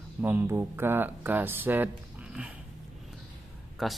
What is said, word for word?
membuka kaset kaset